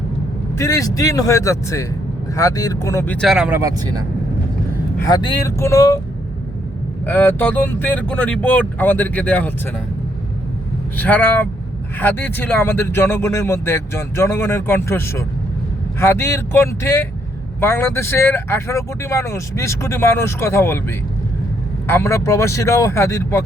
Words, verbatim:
তিরিশ দিন হয়ে যাচ্ছে, হাদির কোনো বিচার আমরা পাচ্ছি না, হাদির কোনো তদন্তের কোনো রিপোর্ট আমাদেরকে দেওয়া হচ্ছে না। সারা হাদি ছিল আমাদের জনগণের মধ্যে একজন, জনগণের কণ্ঠস্বর। হাদির কণ্ঠে বাংলাদেশের আঠারো কোটি মানুষ, বিশ কোটি মানুষ কথা বলবে। আমরা প্রবাসীরাও হাদির পক্ষে।